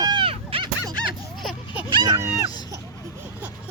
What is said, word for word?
Guys.